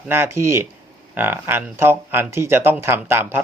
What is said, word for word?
หน้าที่อันท่องอันที่จะต้องทำตามพระ